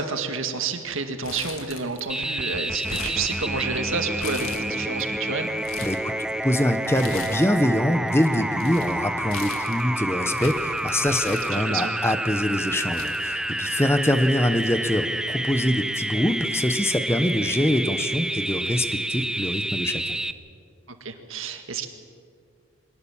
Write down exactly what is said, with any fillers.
certains sujets sensibles créent des tensions ou des malentendus. Est-ce que tu sais comment gérer ça, surtout avec des différences culturelles? Bah écoute, poser un cadre bienveillant dès le début, en rappelant l'écoute et le respect, bah ça, ça aide quand même à, à apaiser les échanges. Et puis faire intervenir un médiateur, proposer des petits groupes, ça aussi, ça permet de gérer les tensions et de respecter le rythme de chacun. Ok. Est-ce